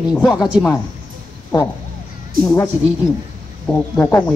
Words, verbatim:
你画到即卖，哦，因为我是里长，无无讲话。